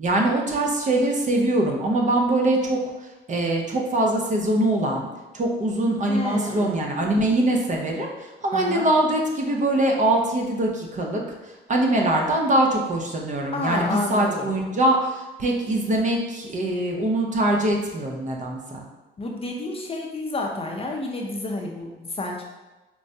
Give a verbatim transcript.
Yani o tarz şeyleri seviyorum ama ben böyle çok eee, çok fazla sezonu olan, çok uzun animasyon Hımm. yani anime yine severim Hı ama hani hı. Loudred gibi böyle altı yedi dakikalık animelerden daha çok hoşlanıyorum. A! Yani bir saat Anladım. boyunca pek izlemek, eee, onu tercih etmiyorum nedense. Bu dediğin şey değil zaten ya, yine dizi hani bu sence?